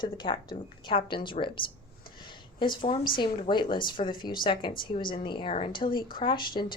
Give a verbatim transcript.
to the captain, captain's ribs. His form seemed weightless for the few seconds he was in the air, until he crashed into